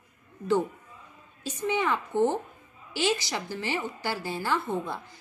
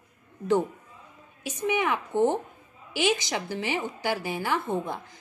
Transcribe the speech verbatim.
दो। इसमें आपको एक शब्द में उत्तर देना होगा।